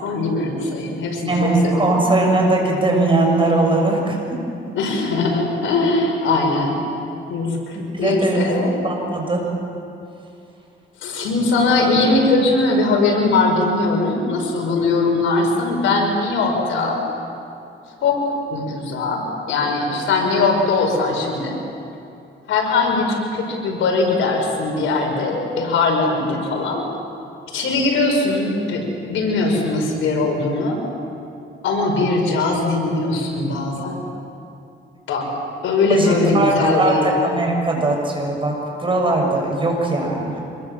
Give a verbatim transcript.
Gibi sayı hepsini çok Evet, severim. konserine de gidemeyenler olarak. Aynen. Yazık. Neyse. Yüreklerimiz patladı. Şimdi sana iyi mi kötü mü bir haberim var, bilmiyorum nasıl bunu yorumlarsın. Ben New York'ta çok ucuza, yani sen New York'ta olsan şimdi herhangi çok kötü bir bara gidersin bir yerde, bir Harlem'de falan. İçeri giriyorsun, bi- bilmiyorsun nasıl bir yer olduğunu ama bir caz dinliyorsun bazen. Bak, öyle böyle Jim güzel Carter bir yer. zaten Amerika'da atıyor. Bak buralarda yok yani.